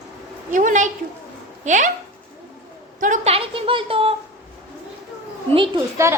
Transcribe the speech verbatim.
એવું નાખ્યું હે થોડુંક તાણીથી બોલતો મીઠું સરસ